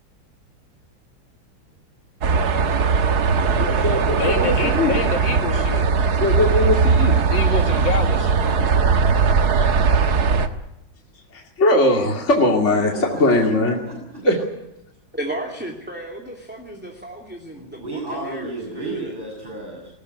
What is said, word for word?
And the Eagles, and the Eagles. Eagles and Dallas. Bro, come on, man. Stop playing, man. If our shit trash, what the fuck is the Falcons and the Buccaneers? We already agreed that that's trash.